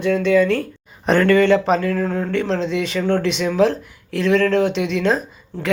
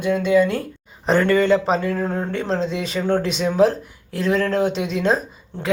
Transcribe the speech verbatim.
పద్దెనిమిది అని రెండు వేల పన్నెండు నుండి మన దేశంలో డిసెంబర్ ఇరవై రెండవ తేదీన